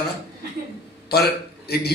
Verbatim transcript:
पर एक